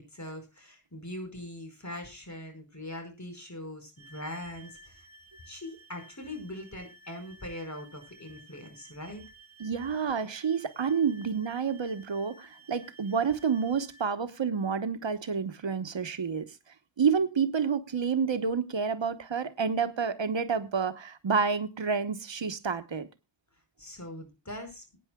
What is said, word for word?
itself, beauty, fashion, reality shows, brands. She actually built an empire out of influence, right? Yeah, she's undeniable, bro. Like one of the most powerful modern culture influencers she is. Even people who claim they don't care about her end up uh, ended up uh, buying trends she started. So this